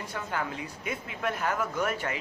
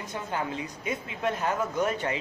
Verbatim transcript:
some families, if people have a girl child,